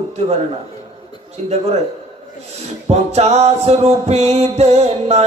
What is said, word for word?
করতে পারে না, চিন্তা করে পঞ্চাশ রুপি দে না